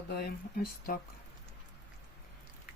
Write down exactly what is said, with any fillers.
Складаємо ось так.